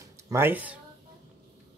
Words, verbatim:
Mais?